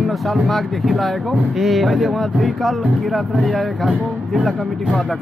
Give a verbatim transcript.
साल माघदेखि लागेको। मैले उहाँ दुई काल किरात र याए खाएको जिल्ला कमिटीको अध्यक्ष।